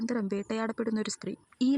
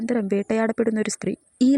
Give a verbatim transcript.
നിരന്തരം വേട്ടയാടപ്പെടുന്ന ഒരു സ്ത്രീ. ഈ